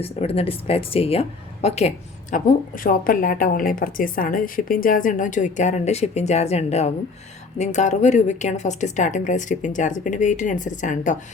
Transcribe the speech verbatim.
ഇവിടുന്ന് ഡിസ്പാച്ച് ചെയ്യാം. ഓക്കെ, അപ്പോൾ ഷോപ്പല്ലാത്ത ഓൺലൈൻ പർച്ചേസാണ്. ഷിപ്പിംഗ് ചാർജ് ഉണ്ടോ എന്ന് ചോദിക്കാറുണ്ട്. ഷിപ്പിംഗ് ചാർജ് ഉണ്ടാവും. നിങ്ങൾക്ക് അറുപത് രൂപയ്ക്കാണ് first starting price shipping charge. പിന്നെ വെയിറ്റിനനുസരിച്ചാണ് കേട്ടോ.